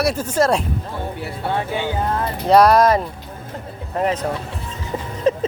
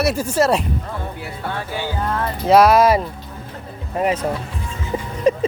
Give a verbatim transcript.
Ito sir eh. Yan. Yan guys, oh.